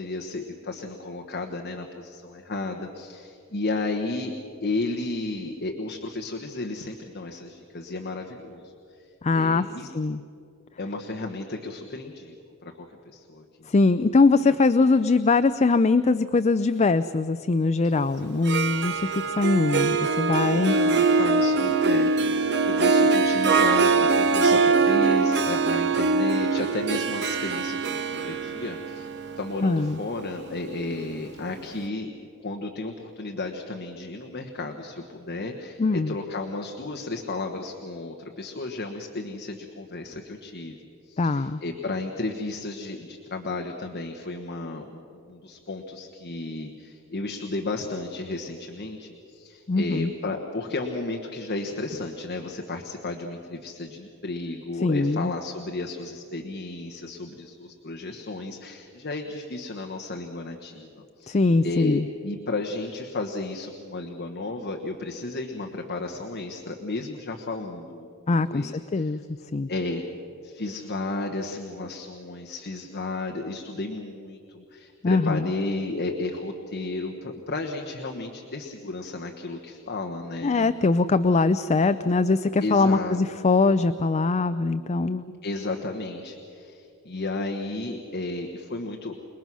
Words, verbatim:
poderia ser tá sendo colocada, né, na posição errada. E aí ele, os professores, eles sempre dão essas dicas e é maravilhoso. Ah, É, isso sim. é uma ferramenta que eu super indico para qualquer pessoa que Sim, então você faz uso de várias ferramentas e coisas diversas, assim, no geral, faço. não não se fixa em uma, você vai Não, eu faço, é, eu gosto de utilizar o curso apps, a a internet, até mesmo a experiência do dia a dia. Tá morando hã. fora, eh eh, aqui, quando eu tenho oportunidade também de ir no mercado, se eu puder, eh, Hum. trocar umas duas, três palavras com outra pessoa, já é uma experiência de conversa que eu tive. Tá. Eh, para entrevistas de de trabalho também foi uma um um dos pontos que eu estudei bastante recentemente, eh, Uhum. pra porque é um momento que já é estressante, né, você participar de uma entrevista de emprego, eh, Sim. falar sobre as suas experiências, sobre as suas projeções, já é difícil na nossa língua nativa. Sim, sim. Eh, e pra gente fazer isso com uma língua nova, eu precisei de uma preparação extra, mesmo já falando Ah, com inglês. certeza, sim. É, fiz várias simulações, fiz várias estudei muito, Aham. preparei, eh eh, roteiro, pra pra gente realmente ter segurança naquilo que fala, né. É, ter o vocabulário certo, né, às vezes você quer falar uma coisa e Exato. foge a palavra, então Exatamente. E aí, eh, foi muito